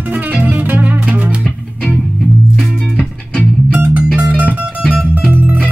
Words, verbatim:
(no speech)